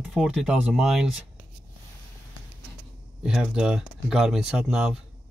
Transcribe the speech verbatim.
forty thousand miles. You have the Garmin sat nav